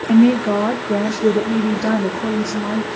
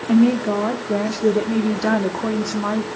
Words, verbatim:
And may God grant you that it may be done according to my